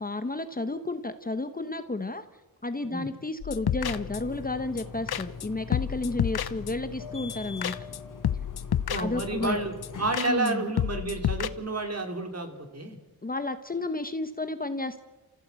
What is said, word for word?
ఫార్మాలో చదువుకుంటా చదువుకున్నా కూడా అది హ్మ్. దానికి తీసుకోరు ఉద్యోగానికి. అర్హులు కాదని చెప్పేస్తారు. ఈ మెకానికల్ ఇంజినీర్స్ వీళ్ళకి ఇస్తూ ఉంటారనమాట. ఓహో! మరి చదువుకున్న వాళ్ళు వాళ్ళెలా హ్మ్. అర్హులు? మరి మీరు చదువుకున్న వాళ్ళే అర్హులు కాకపోతే? వాళ్ళు అచ్చంగా మెషిన్స్‌తోనే పని చేస్తారు.